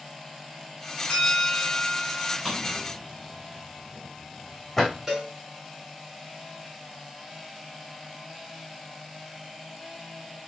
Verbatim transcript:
(no speech)